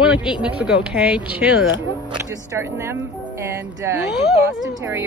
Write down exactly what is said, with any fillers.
Only like eight weeks ago, okay? Chill. Just starting them and uh, do Boston Terrier.